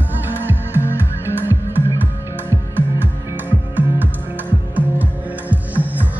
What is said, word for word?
(no speech)